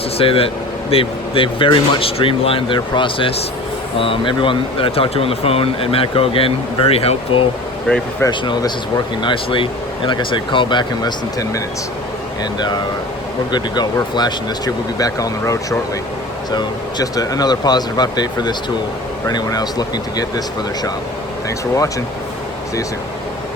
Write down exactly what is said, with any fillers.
To say that they've, they've very much streamlined their process. Um, everyone that I talked to on the phone at Matco, again, very helpful, very professional. This is working nicely. And like I said, call back in less than ten minutes. And uh, we're good to go. We're flashing this tube. We'll be back on the road shortly. So just a, another positive update for this tool for anyone else looking to get this for their shop. Thanks for watching. See you soon.